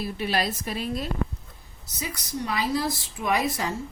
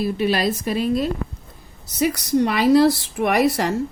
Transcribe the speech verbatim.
Utilise करेंगे। Six minus twice N